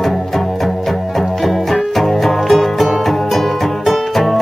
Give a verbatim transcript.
(no speech)